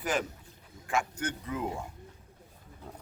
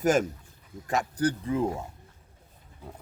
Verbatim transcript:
Crème, cathedral.